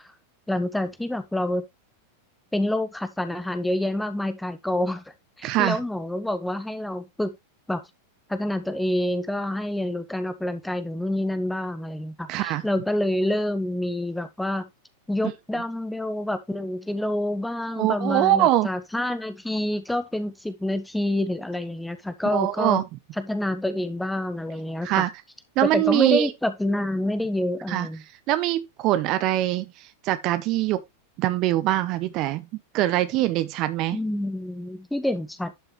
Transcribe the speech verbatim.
หลังจากที่แบบเราเป็นโรคขาดสารอาหารเยอะแยะมากมายก่ายกอง ค่ะแล้วหมอก็บอกว่าให้เราฝึกแบบพัฒนาตัวเองก็ให้เรียนรู้การออกกำลังกายหรือนู่นนี่นั่นบ้างอะไรอย่างเงี้ยค่ะเราค่ะก็เลยเริ่มมีแบบว่ายกดัมเบลแบบหนึ่งกิโลบ้างโอ้ประมาณแบบจากห้านาทีก็เป็นสิบนาทีหรืออะไรอย่างเงี้ยค่ะก็โอ้ก็พัฒนาตัวเองบ้างอะไรอย่างเงี้ยค่ะ แล้วก็มันมีแต่ก็ไม่ได้แบบนานไม่ได้เยอะอะไรค่ะแล้วมีผลอะไรจากการที่ยกดัมเบลบ้างคะพี่แต่เกิดอะไรที่เห็นเด่นชัดไหมอืมที่เด่นชัด